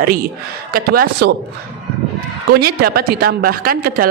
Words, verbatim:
Kedua, sup. Kunyit dapat ditambahkan ke dalam